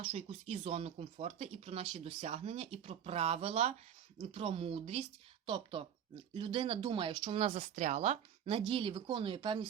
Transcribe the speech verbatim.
нашу якусь і зону комфорту, і про наші досягнення, і про правила, і про мудрість. Тобто людина думає, що вона застряла, на ділі виконує певні